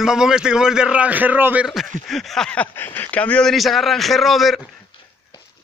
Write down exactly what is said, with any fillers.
El mamón este como es de Range Rover. Cambió de Nissan a Range Rover.